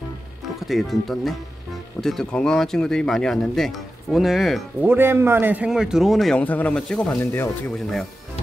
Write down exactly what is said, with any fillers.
똑같아요. 눈 떴네. 어쨌든 건강한 친구들이 많이 왔는데 오늘 오랜만에 생물 들어오는 영상을 한번 찍어 봤는데요. 어떻게 보셨나요?